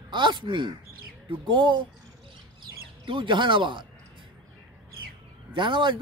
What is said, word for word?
asked me to go to Jahanabad. Jahanabad